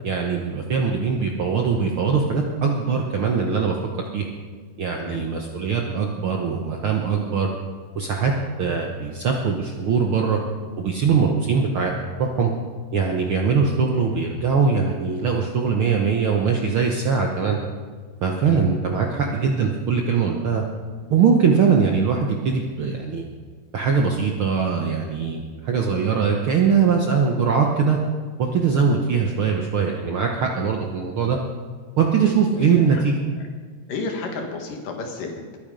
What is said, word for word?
يعني بيبقى فيها مديرين بيفوّضوا وبيفوّضوا في حاجات أكبر كمان من اللي أنا بافكّر فيها، يعني المسؤوليات أكبر ومهام أكبر، وساعات بيسافروا بالشهور برّه وبيسيبوا المرؤوسين بتاع بتوعهم يعني بيعملوا الشغل وبيرجعوا يعني يلاقوا الشغل مِيَّة، مِيَّة وماشي زي الساعة كمان. ففعلًا أنت معاك حق جدًا في كل كلمة قُلتها، وممكن فعلًا يعني الواحد يبتدي ب يعني بحاجة بسيطة، يعني حاجة صغيرة كأنها مثلًا جرعات كده، وابتدي أزوّد فيها شوية بشوية، يعني معاك حق برضه في الموضوع ده، وابتدي أشوف إيه هي النتيجة. هي الحاجة البسيطة بس